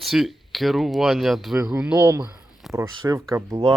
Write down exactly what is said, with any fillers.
ці керування двигуном, прошивка була